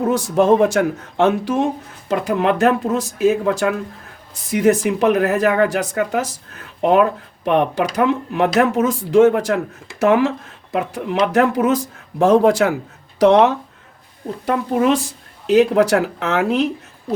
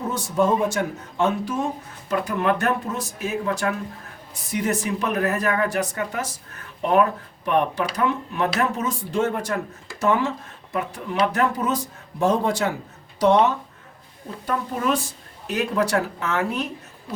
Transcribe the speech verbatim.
पुरुष बहुवचन अंतु प्रथम मध्यम पुरुष एक वचन सीधे सिंपल रह जाएगा जस का तस, और प्रथम मध्यम पुरुष दो वचन तम, मध्यम पुरुष बहुवचन त, उत्तम पुरुष एक वचन आनी,